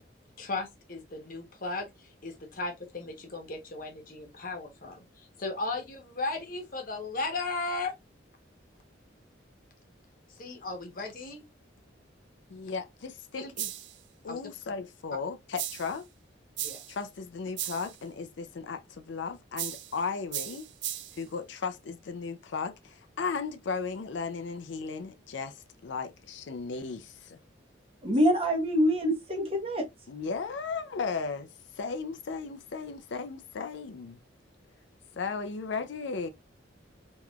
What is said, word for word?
Trust is the new plug, is the type of thing that you're going to get your energy and power from. So are you ready for the letter? See, are we ready? Yeah, this stick is also for Petra. Yeah. Trust is the new plug, and is this an act of love? And Irie, who got trust is the new plug, and growing, learning and healing, just like Shanice. Me and Irie, we in sync in it. Yeah, same, same, same, same, same. So are you ready?